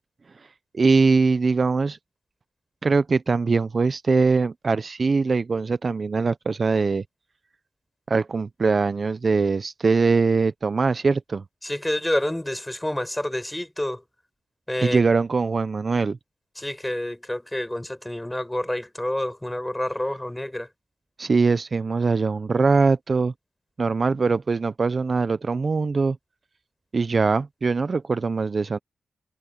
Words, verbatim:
Y digamos, creo que también fue este Arcila y Gonza también a la casa de, al cumpleaños de este Tomás, ¿cierto? Sí, que ellos llegaron después como más tardecito. Y eh, llegaron con Juan Manuel. sí, que creo que Gonza tenía una gorra y todo, como una gorra roja o negra. Sí, estuvimos allá un rato, normal, pero pues no pasó nada del otro mundo. Y ya, yo no recuerdo más de esa.